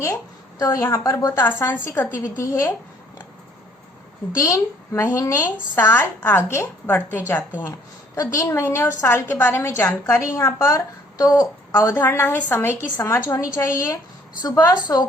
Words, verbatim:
तो यहाँ पर बहुत आसान सी गतिविधि है। दिन, महीने, साल आगे बढ़ते जाते हैं। तो दिन, महीने और साल के बारे में जानकारी यहाँ पर, तो अवधारणा है समय की समझ होनी चाहिए। सुबह सो